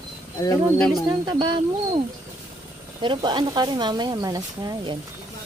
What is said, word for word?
Alam Pero mo bilis naman. ng taba mo. Pero paano ka rin mamaya, manas nga yan.